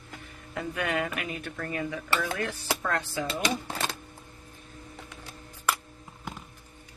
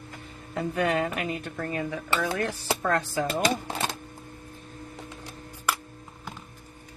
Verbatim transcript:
And then I need to bring in the early espresso.